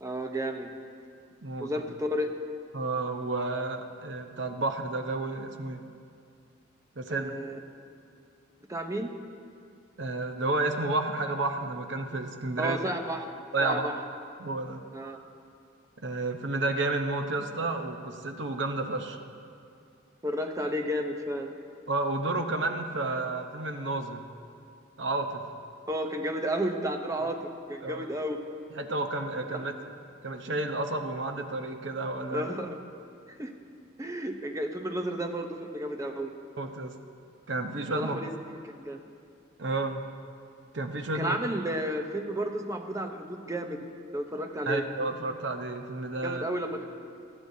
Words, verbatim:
اه جامد. وظرف طارق. اه هو آه، بتاع البحر ده غاوي اسمه ايه؟ رسالة. آه بتاع مين؟ آه، اللي هو اسمه بحر حاجة بحر لما كان في اه اسكندرية. ضيع بحر، ضيع ضيع بحر. بحر. هو ده. اه. آه، الفيلم ده جامد موت يا اسطى، وقصته جامدة فشخ. اتفرجت عليه جامد فعلا. اه ودوره كمان في فيلم الناظر، عاطف. اه كان جامد قوي بتاع نور عاطف، كان جامد قوي. حتى هو كان كان مت- كان شايل قصب ومعدي الطريق كده ولا. فيلم الناظر ده برضه فيلم جامد قوي. موت يا اسطى. كان في شوية واحمد مواقف. ياسين كان جامد. اه كان في شوية كان عامل مواقف. آه، فيلم برضه اسمه عبود على الحدود، جامد لو اتفرجت ايوه عليه. اتفرجت عليه الفيلم جامد ده. قوي لما